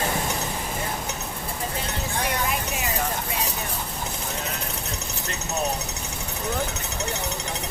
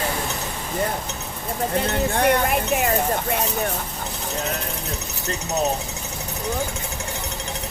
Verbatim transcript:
Yeah. Yeah, but then you see right there is a brand new. Yeah, big mall. Look.